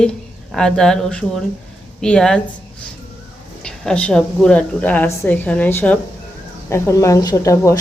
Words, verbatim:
আদা রসুন পেঁয়াজ আর সব গুঁড়া টুড়া আছে এখানে সব। এখন মাংসটা বস